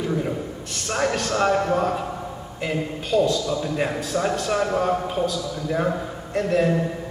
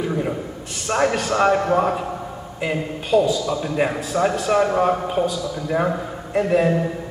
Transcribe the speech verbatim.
We're going to side to side rock and pulse up and down. Side to side rock, pulse up and down, and then